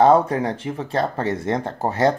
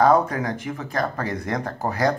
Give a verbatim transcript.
A alternativa que apresenta a correta